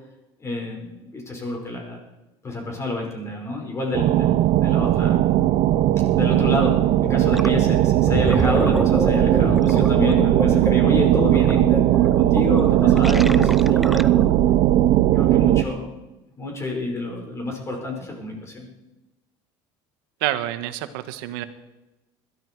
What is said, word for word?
eh, estoy seguro que la, pues la persona lo va a entender, ¿no? Igual del, del, de la otra, del otro lado, en caso de que ella se, se, se haya alejado, la persona se haya alejado, pues yo también me acercaría, oye, ¿todo bien contigo? ¿Te pasa algo? Creo que mucho, mucho y de lo, de lo más importante es la comunicación. Claro, en esa parte estoy muy